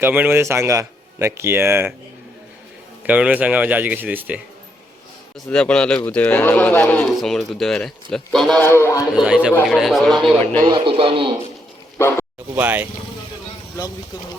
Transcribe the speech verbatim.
कमेंटमध्ये सांगा नक्की. कमेंटमध्ये सांगा माझी आजी कशी दिसते. सध्या आपण आलो बुद्धविहारामध्ये, समोर बुद्धविहार आहे जायचं आपण तिकडे. खूप आहे ब्लॉग